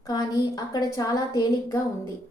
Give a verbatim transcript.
కానీ అక్కడ చాలా తేలిగ్గా ఉంది.